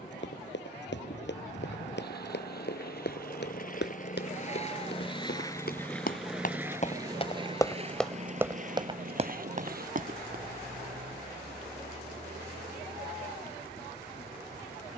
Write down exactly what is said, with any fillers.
(no speech)